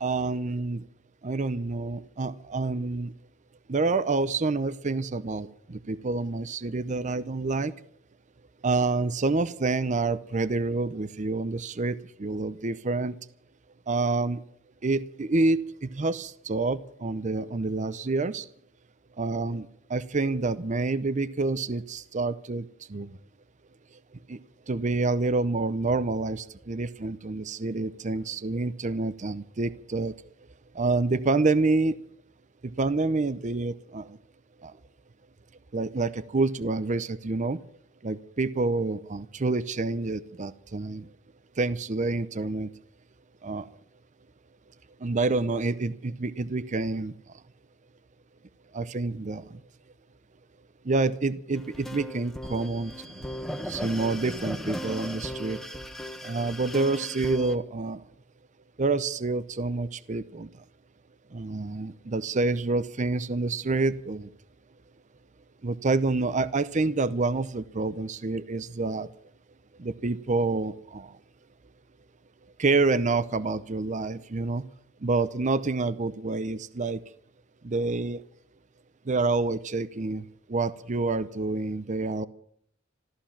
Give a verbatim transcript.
And I don't know. Uh, um, there are also other things about the people of my city that I don't like. And some of them are pretty rude with you on the street if you look different. Um, it, it, it has stopped on the, on the last years. Um, I think that maybe because it started to to be a little more normalized to be different on the city thanks to internet and TikTok. And the pandemic, the pandemic did uh, uh, like like a cultural reset, you know, like people uh, truly changed at that time thanks to the internet. Uh, and I don't know, it it it, be, it became. Uh, I think that yeah, it, it, it, it became common to see more different people on the street. Uh, but there are still uh, there are still too much people that uh, that says rude things on the street. But but I don't know. I, I think that one of the problems here is that the people uh, care enough about your life, you know, but not in a good way. It's like they they are always checking what you are doing. They are